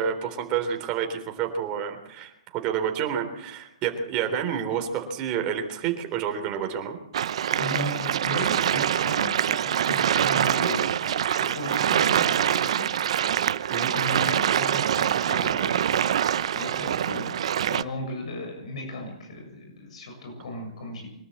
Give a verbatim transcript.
euh, pourcentage du travail qu'il faut faire pour euh, produire des voitures, mais il y a, il y a quand même une grosse partie électrique aujourd'hui dans les voitures, non? Langue euh, mécanique, euh, surtout comme, comme j'ai dit.